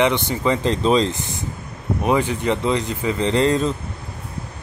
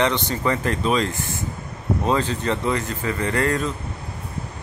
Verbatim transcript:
zero cinquenta e dois. Hoje, dia dois de fevereiro